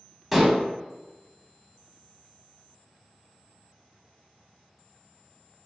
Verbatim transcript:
(no speech)